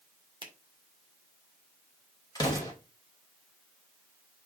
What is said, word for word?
(no speech)